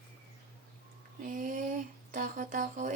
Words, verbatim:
Eh, takaw-takaw